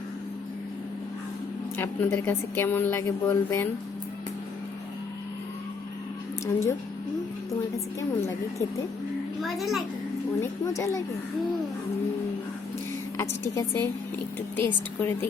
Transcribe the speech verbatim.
আপনাদের কাছে কেমন লাগে বলবেন। আঞ্জু, তোমার কাছে কেমন লাগে খেতে? মজা লাগে, অনেক মজা লাগে। আচ্ছা ঠিক আছে, একটু টেস্ট করে দেখি।